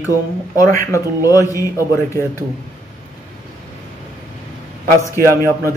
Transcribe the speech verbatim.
ওয়া রাহমাতুল্লাহি ওয়া বারাকাতুহু। আজকে আমি আপনাদের